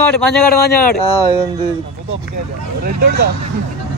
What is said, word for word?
Manjakkad Manjakkad